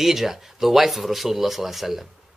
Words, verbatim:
Khadija, the wife of Rasulullah sallallahu alaihi wasallam.